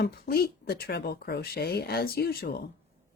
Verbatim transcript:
Complete the treble crochet as usual.